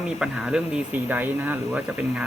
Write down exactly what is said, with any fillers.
มีปัญหาเรื่อง ดี ซี ไดรฟ์ นะฮะหรือว่าจะเป็นงาน